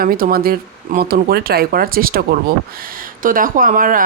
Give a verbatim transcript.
আমি তোমাদের মতন করে ট্রাই করার চেষ্টা করব। তো দেখো আমার